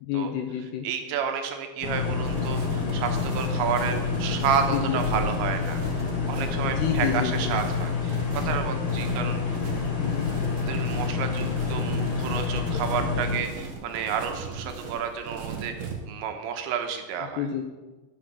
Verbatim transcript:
জি, তো জি, জি, জি। এইটা অনেক সময় কি হয় বলুন তো? স্বাস্থ্যকর খাবারের স্বাদ জি, জি। অতটা ভালো হয় না। অনেক সময় জি, জি, জি, ফ্যাকাশে জি। স্বাদ হয়। কথাটা বলছি কারণ তেল মশলাযুক্ত মুখরোচক খাবারটাকে মানে আরো সুস্বাদু করার জন্য ওর মধ্যে ম মসলা বেশি দেওয়া জি, হয়। জি।